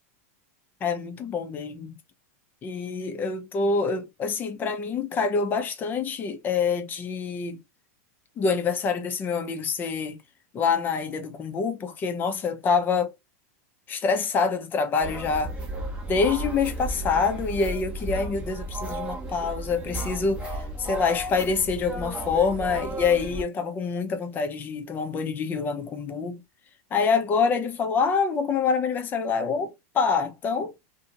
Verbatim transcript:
É muito bom mesmo. E eu tô, eu- assim, pra mim calhou bastante é, de do aniversário desse meu amigo ser lá na Ilha do Cumbu, porque, nossa, eu tava estressada do trabalho já desde o mês passado, e aí eu queria, ai meu Deus, eu preciso de uma pausa, eu preciso, sei lá, espairecer de alguma forma, e aí eu tava com muita vontade de tomar um banho de rio lá no Cumbu. Aí agora ele falou, ah, vou comemorar meu aniversário lá. Eu, opa, então.